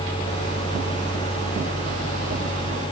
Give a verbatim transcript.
(no speech)